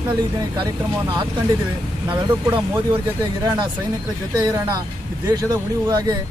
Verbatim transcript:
ಇದನ್ನ ಕಾರ್ಯಕ್ರಮವನ್ನು ಹಾಕೊಂಡಿದ್ದೀವಿ. ನಾವೆಲ್ಲರೂ ಕೂಡ ಮೋದಿಯವರ ಜೊತೆ ಇರೋಣ, ಸೈನಿಕರ ಜೊತೆ ಇರೋಣ, ಈ ದೇಶದ ಉಳಿವಿಗಾಗಿ